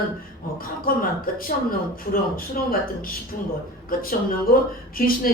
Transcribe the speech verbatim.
어, 컴컴한 끝이 없는 구렁, 수렁 같은 깊은 곳, 끝이 없는 곳, 귀신의